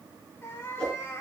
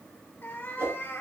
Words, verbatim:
(no speech)